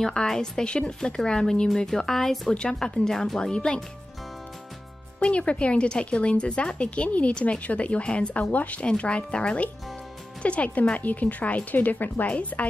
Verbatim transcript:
your eyes, they shouldn't flick around when you move your eyes or jump up and down while you blink. When you're preparing to take your lenses out, again you need to make sure that your hands are washed and dried thoroughly. To take them out you can try two different ways. I